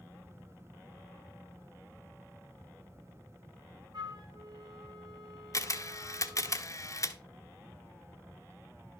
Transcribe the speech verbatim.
(no speech)